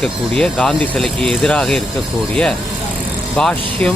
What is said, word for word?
இருக்கக்கூடிய காந்தி சிலைக்கு எதிராக இருக்கக்கூடிய பாஷ்யம்